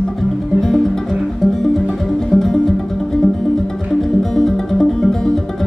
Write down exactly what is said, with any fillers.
(no speech)